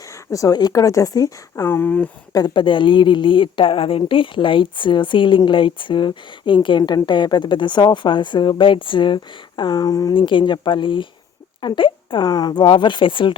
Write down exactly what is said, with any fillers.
so ఇక్కడ వచ్చేసి పెద్ద పెద్ద ఎల్ఈడి అదేంటి లైట్స్, సీలింగ్ లైట్స్, ఇంకేంటంటే పెద్ద పెద్ద సోఫాస్, బెడ్స్, ఇంకేం చెప్పాలి అంటే ఓవర్ ఫెసిలిటీ